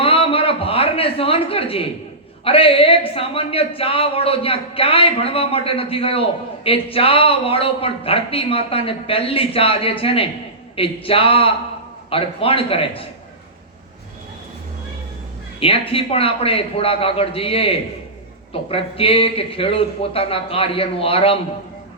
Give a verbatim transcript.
મારા ભારને સહન કરજે. અરે એક સામાન્ય ચા વાળો જ્યાં ક્યાંય ભણવા માટે નથી ગયો, એ ચા વાળો પણ ધરતી માતાને પહેલી ચા જે છે ને એ ચા અર્પણ કરે છે. ત્યાંથી પણ આપણે થોડાક આગળ જઈએ તો પ્રત્યેક ખેડૂત પોતાના કાર્યનો આરંભ